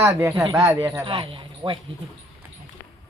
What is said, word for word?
આ બેઠા બા બેઠા બા ઓય